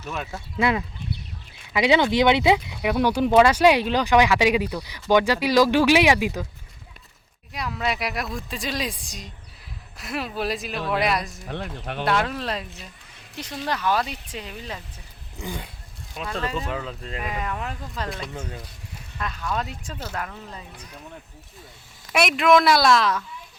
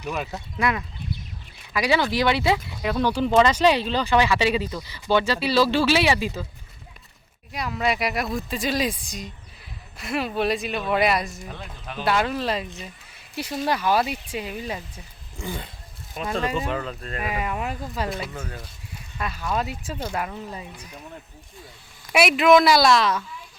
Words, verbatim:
দেবো একটা? না না, আগে জানো বিয়ে বাড়িতে এরকম নতুন বর আসলে এগুলো সবাই হাতে রেখে দিত, বরযাত্রীর লোক ঢুকলেই আর দিত। আমরা একা একা ঘুরতে চলে এসেছি, বলেছিল পরে আসবে। দারুণ লাগছে, কি সুন্দর হাওয়া দিচ্ছে, হেভি লাগছে। আমার খুব ভালো লাগছে জায়গাটা। হ্যাঁ আমার খুব ভালো লাগছে, আর হাওয়া দিচ্ছে তো দারুণ লাগছে। এই ড্রোন আলা